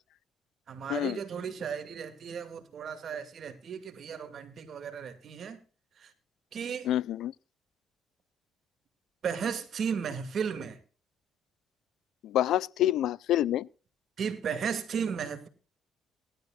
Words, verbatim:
हमारी जो हम्म। थोड़ी शायरी रहती है वो थोड़ा सा ऐसी रहती है कि भैया रोमांटिक वगैरह रहती है कि हम्म। हम्म। बहस थी महफिल में। बहस थी महफिल में। कि बहस थी महफिल